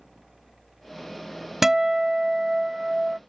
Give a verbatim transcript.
(no speech)